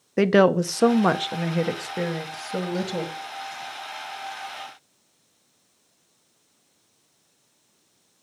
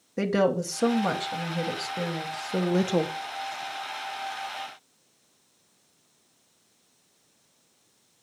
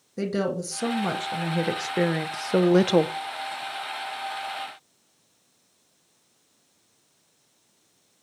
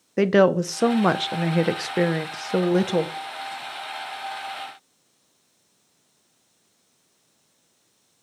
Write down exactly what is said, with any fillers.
They dealt with so much and they had experienced so little.